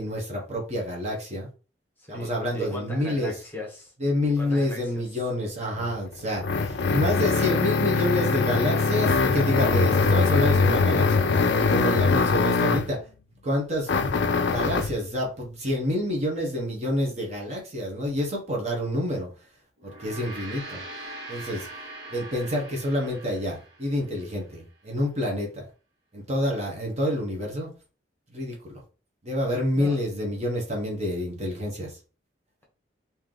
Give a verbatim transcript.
en nuestra propia galaxia. Estamos sí, hablando de, de miles, galaxias, de miles de millones, ajá, o sea, más de cien mil millones de galaxias, que diga de Sistema Solar es una galaxia, como ya mencionaste ahorita, ¿cuántas galaxias? O sea, cien mil millones de millones de galaxias, ¿no? Y eso por dar un número, porque es infinito. Entonces, el pensar que solamente allá, vida inteligente, en un planeta, en toda la, en todo el universo, ridículo. Debe haber miles de millones también de inteligencias.